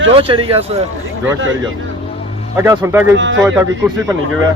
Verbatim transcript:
ਜੋ ਚੜੀ ਗਿਆ ਸਰ ਜੋ ਚੜੀ ਗਿਆ ਅੱਗੇ ਸੁਣਦਾ ਕਿ ਸੋਚਦਾ ਕਿ ਕੁਰਸੀ ਭੰਨੀ ਗਈ ਹੈ